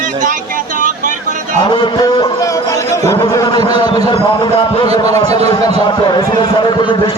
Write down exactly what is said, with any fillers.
আমি একটু উপজেলা অফিসার ফাহমিদা আফরোজ এবং আশা করি ইসলাম স্যারকে এসএমএস স্যারের প্রতি